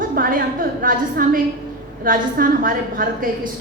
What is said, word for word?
बाड़े अंकल, राजस्थान में राजस्थान हमारे भारत का एक